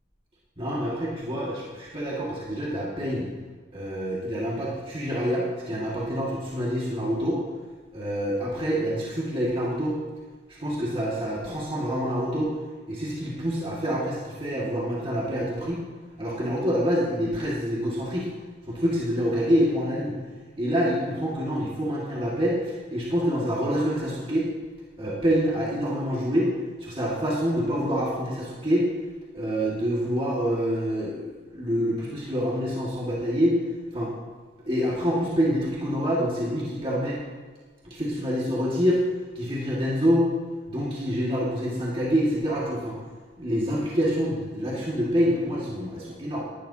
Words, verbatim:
Non, mais après, tu vois, je, je suis pas d'accord parce que déjà, t'as Pain, euh, il a l'impact Jiraiya, ce qui a un impact énorme sur Tsunade, sur Naruto. Euh, après, la discussion qu'il a avec Naruto, je pense que ça, ça transcende vraiment Naruto et c'est ce qui le pousse à faire après ce qu'il fait, à vouloir maintenir la paix à tout prix. Alors que Naruto, à la base, il est très égocentrique. Son truc, c'est de devenir Hokage et point en. Et là, il comprend que non, il faut maintenir la paix. Et je pense que dans sa relation avec Sasuke, euh, Pain a énormément joué sur sa façon de ne pas vouloir affronter Sasuke, euh, de vouloir euh, le, le plus possible le ramener sans, sans batailler. Enfin, et après, en plus, Pain détruit Konoha, donc c'est lui qui permet, qui fait que Tsunade se retire, qui fait venir Denzo, donc qui génère le conseil de Sankage, et cetera. Enfin, les implications de l'action de Pain, pour moi, elles sont, elles sont énormes.